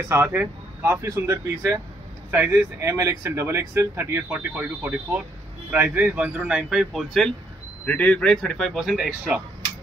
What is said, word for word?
साथ है, काफी सुंदर पीस है। Sizes M L XL double XL thirty eight forty forty two forty four. Price range one zero nine five wholesale, retail price thirty five percent extra.